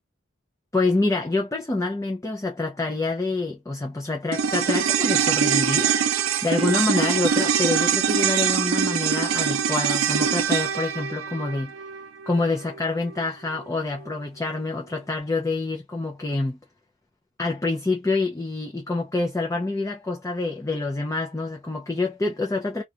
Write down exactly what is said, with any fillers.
Pues mira, yo personalmente, o sea, trataría de, o sea, pues tra- tra- trataría como de sobrevivir de alguna manera u otra, pero yo creo que yo lo haría de una manera adecuada, o sea, no trataría, por ejemplo, como de, como de sacar ventaja o de aprovecharme o tratar yo de ir como que al principio y, y, y como que de salvar mi vida a costa de, de los demás, ¿no? O sea, como que yo, te- o sea, trataría